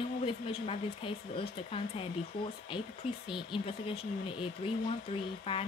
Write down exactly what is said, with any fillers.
Anyone with information about this case is urged to contact the Horse eighth Precinct Investigation Unit at three one three, five